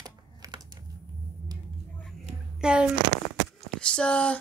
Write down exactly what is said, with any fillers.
Um, so